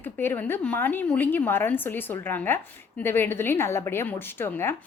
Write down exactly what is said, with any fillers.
இதுக்கு பேர் வந்து மணி முழுங்கி மரம்னு சொல்லி சொல்கிறாங்க. இந்த வேண்டுதலையும் நல்லபடியாக முடிச்சிட்டோங்க.